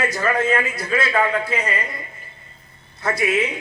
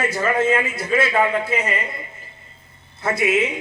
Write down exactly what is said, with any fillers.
झगड़ा यानी झगड़े डाल रखे हैं। हाँ जी।